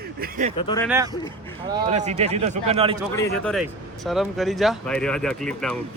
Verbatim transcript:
જતો રે ને સીધે સીધો સુકન વાળી ચોકડી જતો રે. શરમ કરી જા ભાઈ, રેવા દે ક્લિપ ના હું